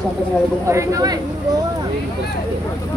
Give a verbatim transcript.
Sampai dengan